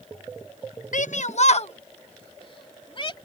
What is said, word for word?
Leave me alone!